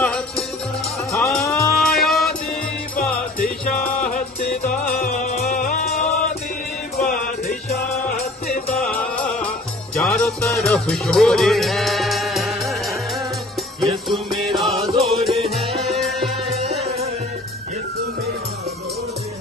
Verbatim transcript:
आदि बादशाह तेरा आदि बादशाह तेरा चारों तरफ शोर है यीशु मेरा जोर है।